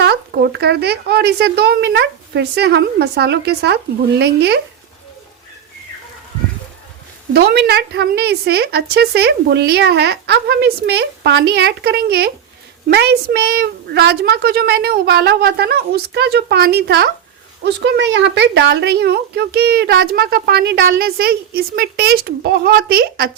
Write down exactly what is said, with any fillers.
साथ कोट कर दें और इसे दो मिनट फिर से हम मसालों के साथ भून लेंगे। दो मिनट हमने इसे अच्छे से भून लिया है। अब हम इसमें पानी ऐड करेंगे। मैं इसमें राजमा को जो मैंने उबाला हुआ था ना, उसका जो पानी था उसको मैं यहाँ पे डाल रही हूँ, क्योंकि राजमा का पानी डालने से इसमें टेस्ट बहुत ही अच्छा